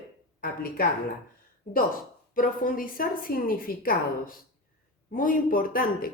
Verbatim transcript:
aplicarla. Dos, profundizar significados. Muy importante.